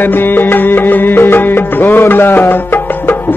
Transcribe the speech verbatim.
भोला